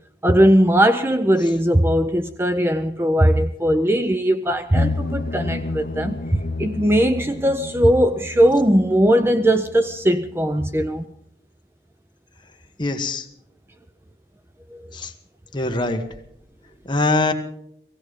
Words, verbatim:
Or when Marshall worries about his career and providing for Lily, you can't help but connect with them. It makes the show, show more than just a sitcoms, you know. Yes, you're right. And